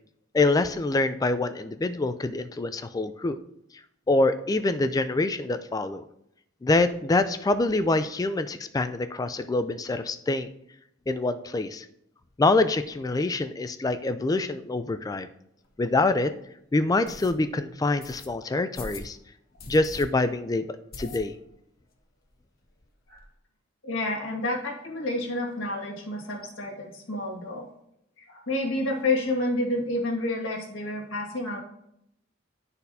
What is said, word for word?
A lesson learned by one individual could influence a whole group, or even the generation that follow. That that's probably why humans expanded across the globe instead of staying in one place. Knowledge accumulation is like evolution overdrive. Without it, we might still be confined to small territories, just surviving day by today. Yeah, and that accumulation of knowledge must have started small though. Maybe the first human didn't even realize they were passing on